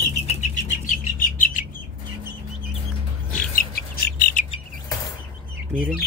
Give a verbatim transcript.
Meeting.